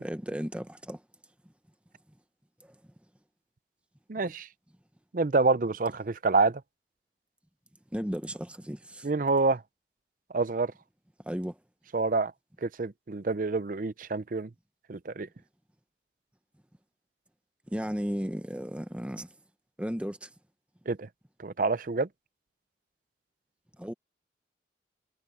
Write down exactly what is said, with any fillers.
ابدأ انت يا محترم. ماشي، نبدأ برضو بسؤال خفيف كالعادة. نبدأ بسؤال خفيف. مين هو أصغر ايوه مصارع كسب ال دبليو دبليو إي تشامبيون في التاريخ؟ يعني آه، راندي اورتن. ايه ده؟ انت متعرفش بجد؟ أو